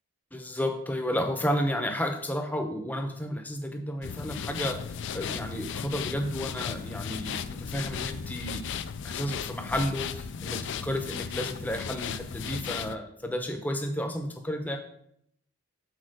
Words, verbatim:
بالضبط أيوه، لأ هو فعلًا يعني حقِّك بصراحة و وأنا متفهّم الإحساس ده جدًا، وهي فعلًا حاجة آآ يعني خطر بجد، وأنا يعني متفهّم إن أنتِ إحساسِك في محله، إنِّك تفكّري في إنِّك لازم تلاقي حل للحتّة دي، ف فده شيء كويس إن أنتِ أصلًا بتفكّري تلاقي